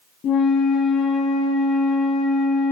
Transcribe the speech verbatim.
(no speech)